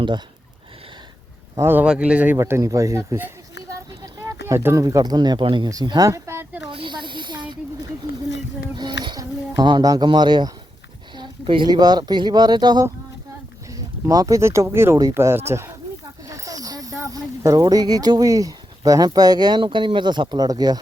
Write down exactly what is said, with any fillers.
ਹੁੰਦਾ ਆਹ ਸਵਾ ਕਿੱਲੇ ਚ ਅਸੀਂ ਵੱਟੇ ਨਹੀਂ ਪਾਏ ਸੀ ਕੁਝ ਇੱਧਰ ਨੂੰ ਵੀ ਕੱਢ ਦਿੰਦੇ ਆ ਪਾਣੀ ਅਸੀਂ ਹਾਂ ਪੈਰ ਤੇ ਰੋੜੀ ਵੜ ਗਈ ਤੇ ਆਏ ਤੇ ਵੀ ਕਿਸੇ ਚੀਜ਼ ਨੇ ਕਰ ਲਿਆ ਹਾਂ ਡੰਗ ਮਾਰਿਆ ਪਿਛਲੀ ਵਾਰ ਪਿਛਲੀ ਵਾਰ ਇਹ ਤਾਂ ਉਹ ਮਾਪੀ ਤੇ ਚੁੱਪ ਗਈ ਰੋੜੀ ਪੈਰ ਚ ਰੋੜੀ ਕੀ ਚੁਭੀ ਵਹਿਮ ਪੈ ਗਿਆ ਇਹਨੂੰ ਕਹਿੰਦੀ ਮੇਰੇ ਤਾਂ ਸੱਪ ਲੜ ਗਿਆ